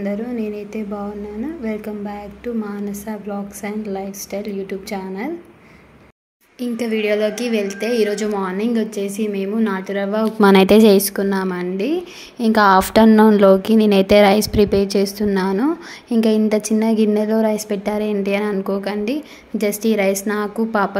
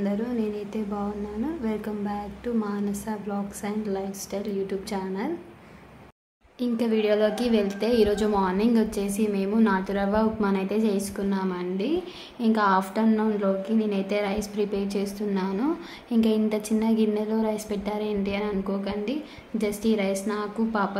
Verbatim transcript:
అందరూ నేనైతే బాగున్నాను. Welcome back to Manasa blogs and life style YouTube channel. ఇంకా వీడియోలోకి వెళ్తే ఈరోజు మార్నింగ్ వచ్చేసి మేము నాటురవ్వ ఉప్మానైతే చేసుకున్నామండి. ఇంకా ఆఫ్టర్నూన్లోకి నేనైతే రైస్ ప్రిపేర్ చేస్తున్నాను. ఇంకా ఇంత చిన్న గిన్నెలో రైస్ పెట్టారేంటి అని అనుకోకండి. జస్ట్ ఈ రైస్ నాకు పాప